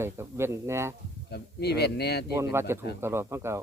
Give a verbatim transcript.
กับเว้นแน่มีเว้นแน่บนว่าจะถูกตลอดมันก็